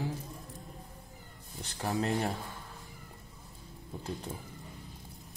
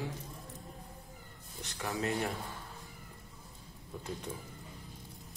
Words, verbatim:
S K M nya seperti itu.